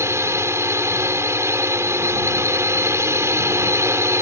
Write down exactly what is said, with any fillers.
(no speech)